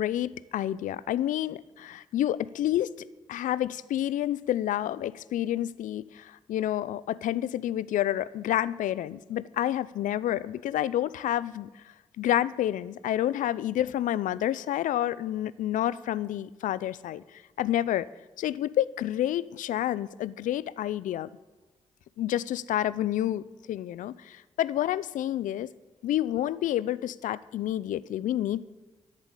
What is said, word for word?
Great idea. I mean, you at least have experienced the love, experienced the you know authenticity with your grandparents, but I have never, because I don't have grandparents. I don't have either from my mother's side or n- nor from the father's side. I've never. So it would be great chance, a great idea just to start up a new thing, you know. But what I'm saying is, we won't be able to start immediately. We need